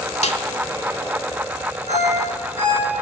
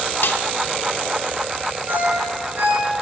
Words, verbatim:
(no speech)